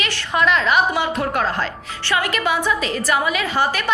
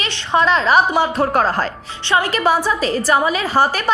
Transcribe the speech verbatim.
সারা রাত মারধর করা হয়। স্বামীকে বাঁচাতে জামালের হাতে